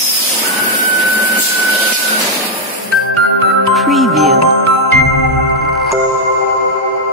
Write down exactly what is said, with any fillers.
Preview.